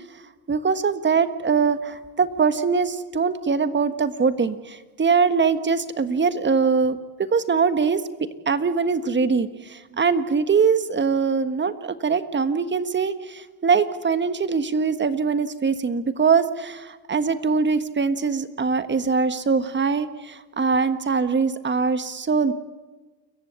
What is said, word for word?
Because of that, uh, the person is don't care about the voting. They are like just uh, we are uh, because nowadays pe- everyone is greedy, and greedy is uh, not a correct term, we can say. Like financial issue is everyone is facing, because as I told you, expenses are is are so high and salaries are so